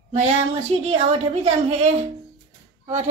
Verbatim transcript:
mayam ngasi di awat habis jam he awat